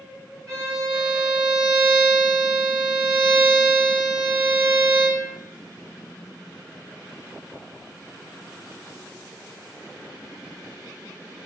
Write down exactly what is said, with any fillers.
(no speech)